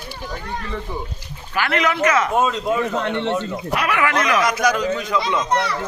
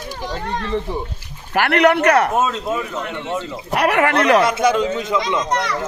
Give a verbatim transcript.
পানি লঙ্কা আবার পানি লঙ্কা